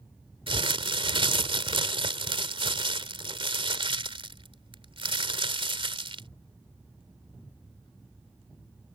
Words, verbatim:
(no speech)